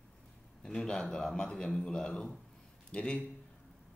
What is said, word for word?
Ini udah agak lama, tiga minggu lalu. Jadi